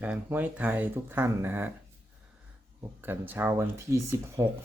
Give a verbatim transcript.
แฟนห้วยไทยทุกท่านนะฮะพบกันเช้าวันที่สิบหก